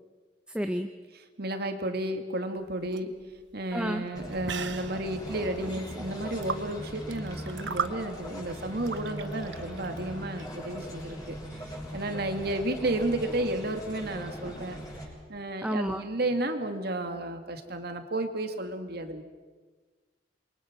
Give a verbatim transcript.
சரி. மிளகாய் பொடி, குழம்பு பொடி, அ ஆ. அ இந்த மாரி இட்லி ரெடிமிக்ஸ் இந்த மாரி ஒவ்வொரு விஷயத்தையும் நான் சொல்லும்போது, எனக்கு இந்த சமூக ஊடகங்கள் தான் எனக்கு ரொம்ப அதிகமா எனக்கு உதவி செஞ்சிருக்கு. ஏன்னா, நான் இங்க வீட்ல இருந்துக்கிட்டே எல்லோருக்குமே நான் சொல்றேன். அ அது ஆமா. இல்லைன்னா கொஞ்சம் கஷ்டம் தான். நான் போய் போய் சொல்ல முடியாதுல்ல.